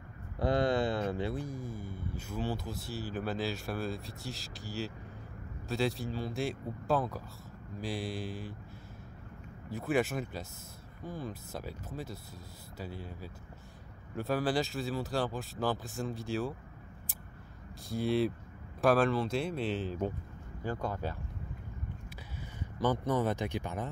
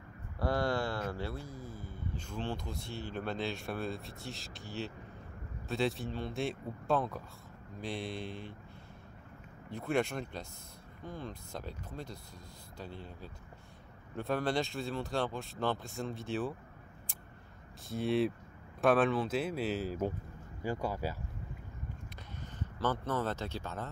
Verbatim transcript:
Ah, mais oui, je vous montre aussi le manège fameux fétiche qui est peut-être fini de monter ou pas encore. Mais du coup, il a changé de place. Hmm, ça va être prometteur cette année en fait. Le fameux manège que je vous ai montré dans la, proche... dans la précédente vidéo, qui est pas mal monté, mais bon, il y a encore à faire. Maintenant, on va attaquer par là.